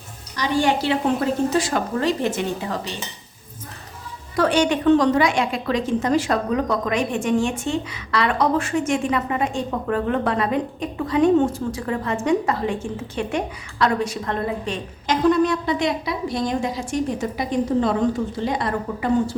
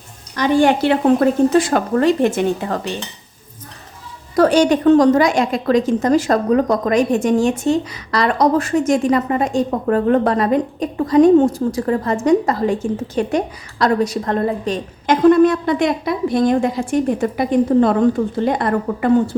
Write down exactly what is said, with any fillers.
আর এই একই রকম করে কিন্তু সবগুলোই ভেজে নিতে হবে। তো এই দেখুন বন্ধুরা, এক এক করে কিন্তু আমি সবগুলো পকোড়াই ভেজে নিয়েছি। আর অবশ্যই যেদিন আপনারা এই পকোড়াগুলো বানাবেন একটুখানি মুচমুচে করে ভাজবেন, তাহলেই কিন্তু খেতে আরও বেশি ভালো লাগবে। এখন আমি আপনাদের একটা ভেঙেও দেখাচ্ছি। ভেতরটা কিন্তু নরম তুলতুলে আর ওপরটা মুচমুচে।